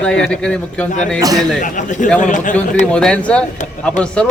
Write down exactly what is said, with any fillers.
या ठिकाणी मुख्यमंत्र्यांनी हे दिलेलं आहे. त्यामुळे मुख्यमंत्री मोदयांचं आपण सर्व